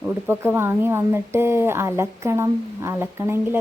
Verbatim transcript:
ഉടുപ്പൊക്കെ വാങ്ങി വന്നിട്ട് അലക്കണം. അലക്കണമെങ്കിൽ